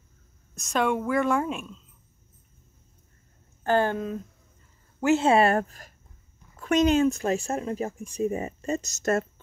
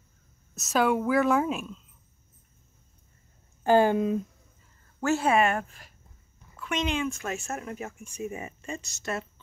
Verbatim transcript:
so we're learning. Um, we have Queen Anne's lace. I don't know if y'all can see that. That's stuffed